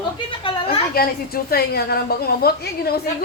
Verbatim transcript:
Okay na kalala. Kasi gani si Chuchay nga kanang bagong abot. Iya ginawa sigo.